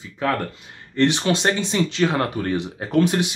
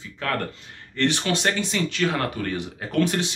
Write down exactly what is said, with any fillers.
eles conseguem sentir a natureza. É como se eles